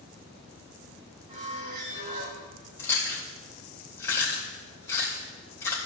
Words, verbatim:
(no speech)